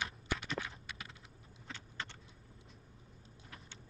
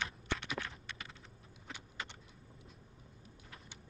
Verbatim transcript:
(no speech)